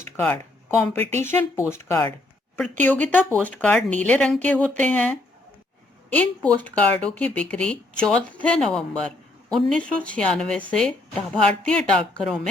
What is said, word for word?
Post card, competition post card. प्रतियोगिता post card नीले रंग के होते हैं। इन पोस्ट कार्डों की बिक्री चौदह नवंबर उन्नीस सौ छियानवे से भारतीय डाकघरों में